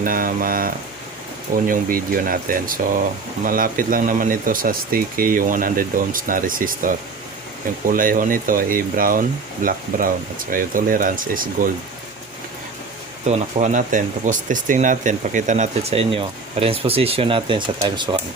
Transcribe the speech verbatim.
na ma-on yung video natin. So malapit lang naman ito sa sticky yung one hundred ohms na resistor. Yung kulay ho nito ay brown, black brown, at saka yung tolerance is gold. Ito nakuha natin, tapos testing natin, pakita natin sa inyo range position natin sa times one.